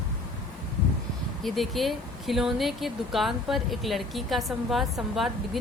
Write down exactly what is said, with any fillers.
ये देखिए, खिलौने की दुकान पर एक लड़की का संवाद संवाद विभिन्न